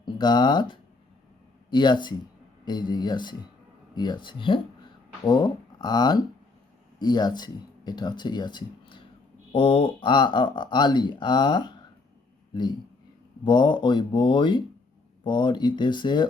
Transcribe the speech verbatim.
গাছ ইয়াছি, এই যে ইয়াছি ইয়াছি হ্যাঁ, ও আন ইয়াছি, এটা হচ্ছে ইয়াছি। ও আলি আলি, ব ওই বই, পর ইতেছে